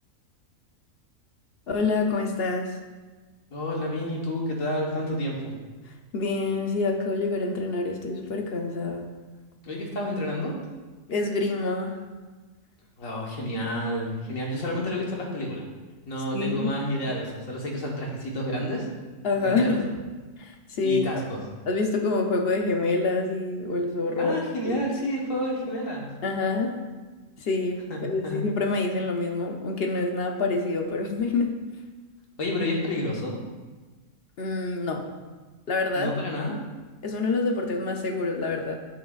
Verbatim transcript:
Hola, ¿cómo estás? Hola, bien, ¿y tú? ¿Qué tal? Tanto tiempo. Bien, sí, acabo de llegar a entrenar, estoy súper cansada. ¿Hoy que estabas entrenando? Esgrima, Oh, genial, genial. Yo solamente lo he visto en las películas. No tengo sí, más idea de eso. Solo sé que son trajecitos grandes, ajá, vaqueros y sí. cascos. ¿Has visto como Juego de Gemelas y, o El Zorro? Ah, Sí. genial, sí, juego de gemelas. Ajá, sí, pues sí, siempre me dicen lo mismo, aunque no es nada parecido, pero bueno. Oye, pero ¿y es peligroso? Mm, no, la No, verdad, para nada. es uno de los deportes más seguros, la verdad.